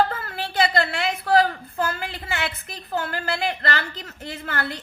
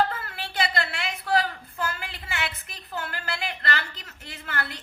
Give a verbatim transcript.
अब हमने क्या करना है, इसको फॉर्म में लिखना है, एक्स की फॉर्म में मैंने राम की एज मान ली